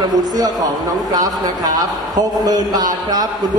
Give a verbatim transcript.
ประมูลเสื้อของน้องกราฟนะครับ หกหมื่น บาทครับคุณ